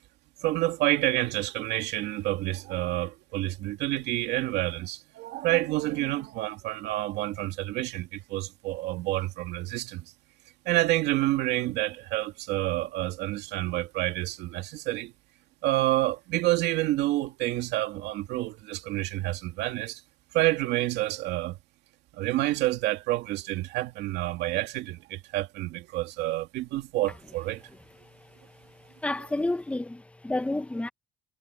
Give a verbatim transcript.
From the fight against discrimination, public, uh, police brutality, and violence, pride wasn't, you know, born from, uh, born from celebration. It was bo- uh, born from resistance. And I think remembering that helps uh, us understand why pride is still necessary. Uh, because even though things have improved, discrimination hasn't vanished. Pride remains us. Uh, reminds us that progress didn't happen uh, by accident. It happened because uh, people fought for it. Absolutely. The root